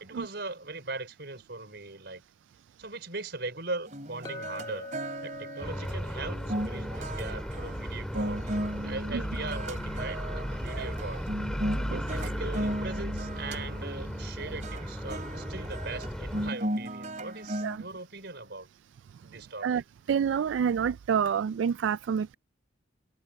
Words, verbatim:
It was a very bad experience for me, like, so which makes regular bonding harder. Like technology can help to bridge this gap through video calls, as, as we are working right through video call. But physical presence and uh, shared activities are still the best, in my opinion. What is Yeah. your opinion about this Uh, topic? Till now, I had not uh, went far from my